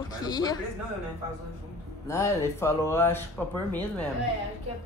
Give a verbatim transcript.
Mas não foi preso, não, né? Faz junto. Não, ele falou, acho que pra pôr medo mesmo. É, acho que é